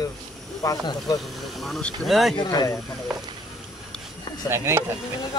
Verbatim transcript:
পাঁচ বছর মানুষকে